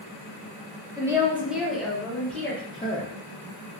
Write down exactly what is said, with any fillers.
The meal was nearly over when Peter came. Hey,